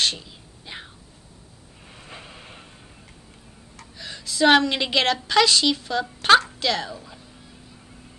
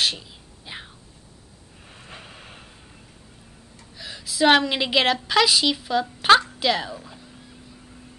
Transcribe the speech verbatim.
she now. So I'm going to get a plushie for Pocto.